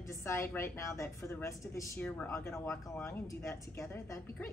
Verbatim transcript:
decide right now that for the rest of this year we're all going to walk along and do that together, that'd be great.